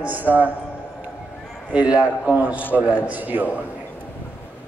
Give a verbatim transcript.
e la consolazione.